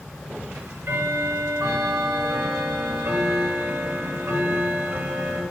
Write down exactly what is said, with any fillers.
(no speech)